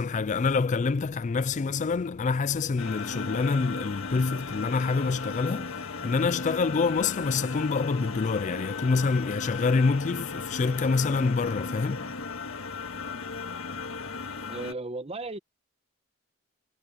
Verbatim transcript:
حاجه، انا لو كلمتك عن نفسي مثلا، انا حاسس ان الشغلانه ال- البيرفكت اللي انا حابب اشتغلها ان انا اشتغل جوه مصر، بس اكون بقبض بالدولار، يعني اكون مثلا يعني شغال ريموتلي في شركه مثلا بره، فاهم؟ أه والله